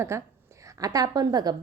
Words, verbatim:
नका. आता आपण बघा